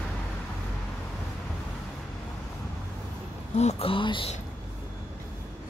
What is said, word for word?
Oh gosh.